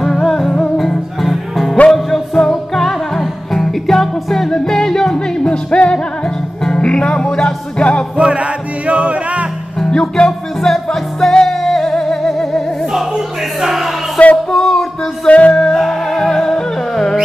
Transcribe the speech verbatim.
Hoje eu sou o cara e te aconselho, é melhor nem me esperas. Namorar chegar fora de hora, e o que eu fizer vai ser só por tesão, só por tesão.